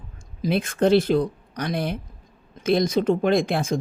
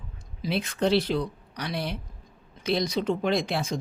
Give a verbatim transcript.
mix કરીશું અને તેલ છૂટું પડે ત્યાં સુધી